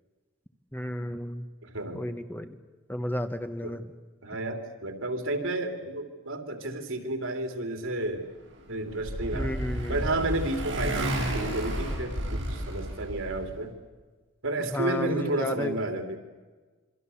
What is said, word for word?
हम्म। कोई हाँ। नहीं कोई नहीं, पर मजा आता करने में। तो हाँ यार, लगता है उस टाइम पे वो बहुत अच्छे से सीख नहीं पाए, इस वजह से फिर इंटरेस्ट नहीं रहा। बट हाँ, हम्म। मैंने बीच में पाइथन सीखनी करी थी, फिर कुछ समझता नहीं आया उसमें। पर एसक्यूएल हाँ मेरे को मुझे थोड़ा याद है। समझ में आ जाती।